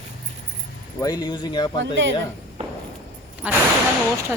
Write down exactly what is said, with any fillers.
While using app ಅಂತ ಇದೆಯಾ?